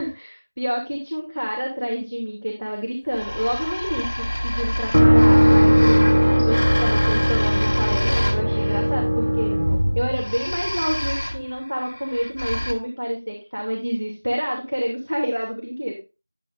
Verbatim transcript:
Pior que tinha um cara atrás de mim que ele estava gritando. Eu obviamente pedindo pra parar, mas as pessoas que estavam pensando, eu achei engraçado, porque eu era bem mais nova assim, não tava com medo, mas o homem parecia que tava desesperado, querendo sair lá do brinquedo.